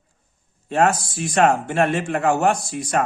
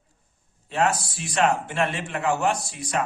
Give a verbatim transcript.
या शीशा, बिना लेप लगा हुआ शीशा।